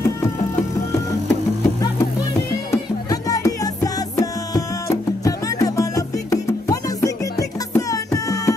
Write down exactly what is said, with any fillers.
(no speech)